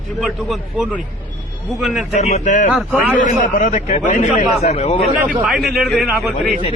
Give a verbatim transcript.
Triple two ಒಂದು phone ನೋಡಿ Google ನಲ್ಲಿ ಬರೋದಕ್ಕೆ ಬಾಯಿನಲ್ಲಿ ಹೇಳಿದ್ರೆ ಏನಾಗೋದ್ರಿ.